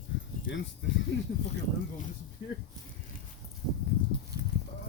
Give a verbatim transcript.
Instant. Fucking run's gonna disappear.